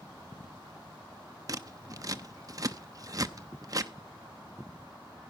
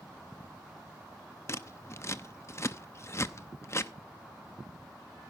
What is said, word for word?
(no speech)